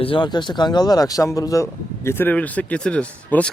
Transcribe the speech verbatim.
Bizim arkadaşta kangal var. Akşam burada getirebilirsek getiririz. Burası